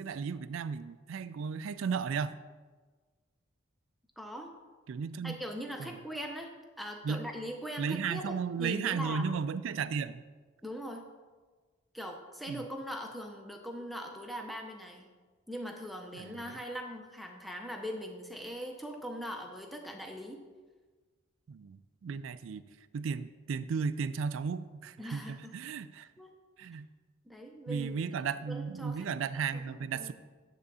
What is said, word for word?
Cái đại lý ở Việt Nam mình hay có hay cho nợ đấy à? Có. Kiểu như cho... Hay kiểu như là khách quen đấy, à, kiểu đại lý quen lấy hàng xong lấy hàng rồi nhưng mà vẫn chưa trả tiền. Đúng rồi, kiểu sẽ được công nợ, thường được công nợ tối đa ba mươi ngày, nhưng mà thường đến à. hai mươi lăm hàng tháng là bên mình sẽ chốt công nợ với tất cả đại lý. Ừ. Bên này thì cứ tiền tiền tươi, tiền trao cháo múc. Đấy, vì mới cả đặt mới cả đặt hàng phải đặt